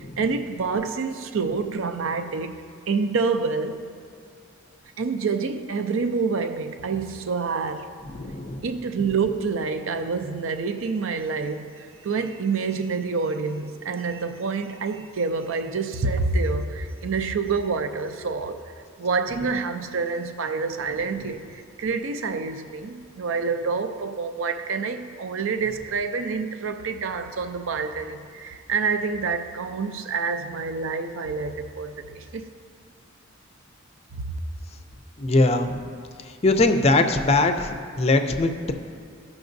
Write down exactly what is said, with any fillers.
and it works in slow, dramatic interval and judging every move I make. I swear, it looked like I was narrating my life to an imaginary audience, and at the point I gave up, I just sat there in a sugar water sock, watching a hamster and spider silently criticize me while a dog performed what can I only describe an interrupted dance on the balcony. And I think that counts as my life highlighted for the day. Yeah. You think that's bad? Let me t-